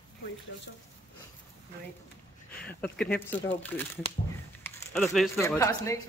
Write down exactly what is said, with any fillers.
Goeie foto. Nee. Wat knipt ze erop? Dat wist nog wat. Ik heb haast niks.